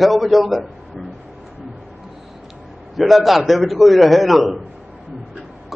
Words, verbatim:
ਉਹ ਬਚਾਉਂਦਾ। ਜਿਹੜਾ ਘਰ ਦੇ ਵਿੱਚ ਕੋਈ ਰਹੇ ਨਾ